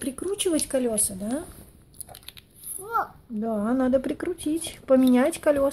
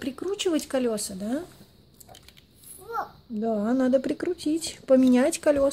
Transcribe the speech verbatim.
прикручивать колеса, да? Да, надо прикрутить, поменять колеса.